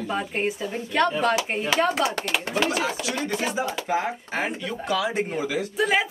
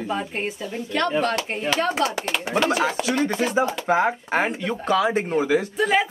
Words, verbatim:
बात कही स्टेबिन, क्या बात कही, क्या बात कही. But actually this is the fact and you can't ignore this.